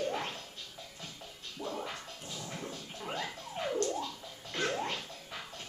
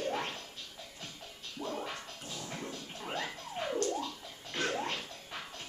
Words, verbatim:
(no speech)